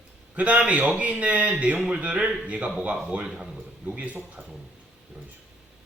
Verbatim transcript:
그 다음에 여기 있는 내용물들을 얘가 뭐가 뭘 하는 거죠? 여기에 쏙 가져오는 거죠. 이런 식으로.